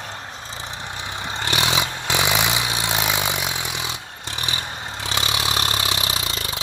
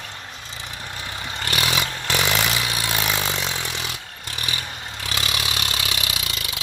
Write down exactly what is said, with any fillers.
(no speech)